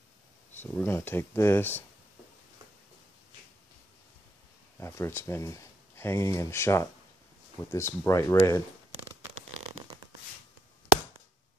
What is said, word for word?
So we're going to take this, after it's been hanging and shot with this bright red,